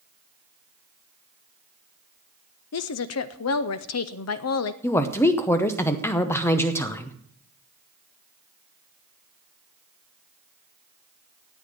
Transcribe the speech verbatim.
This is a trip well worth taking by all it- You are three quarters of an hour behind your time.